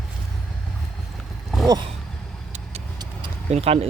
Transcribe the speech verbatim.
โอ้เป็นคัน